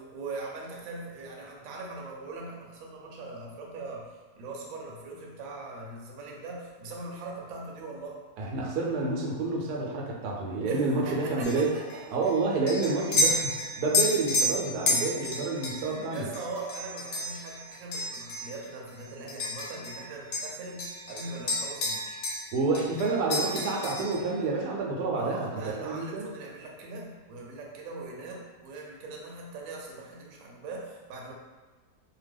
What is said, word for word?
وعمال تحتاج يعني انت عارف انا بقول لك احنا خسرنا ماتش افريقيا اللي هو السوبر الافريقي بتاع الزمالك ده بسبب الحركه بتاعته دي والله. احنا خسرنا الموسم كله بسبب الحركه بتاعته دي، لان الماتش ده كان بدايه اه والله لان الماتش ده ده بدايه الانتصارات بتاعنا، بدايه الانتصارات المستوى بتاعنا. بس هو انا ما بحبش احنا مش مسؤولياتنا في النادي الاهلي عامه ان احنا نحتفل قبل ما نخلص الماتش، واحتفالنا بعد الماتش ساعه ساعتين وكمل يا باشا عندك بطوله بعدها. المعلم فضل يعمل لك كده ويعمل لك كده وينام ويعمل كده الناحيه الثانيه اصل الحاجه دي مش عاجباه بعد